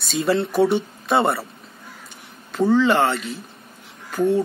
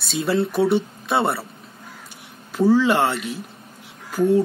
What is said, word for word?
சிவன் கொடுத்த வரம். புல்லாகி பூ